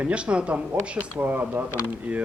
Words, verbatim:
Конечно, там общество, да, там и